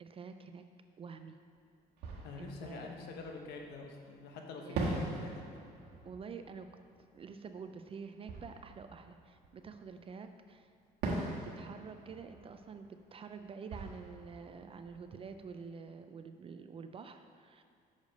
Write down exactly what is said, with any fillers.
الكاياك هناك وهمي. انا نفسي انت نفسي اجرب الكايك ده اصلا حتى لو في البحر مش مشكله. والله انا كنت لسه بقول، بس هي هناك بقى احلى واحلى. بتاخد الكاياك وتتحرك كده، انت اصلا بتتحرك بعيد عن ال- عن الهوتيلات وال وال والبحر.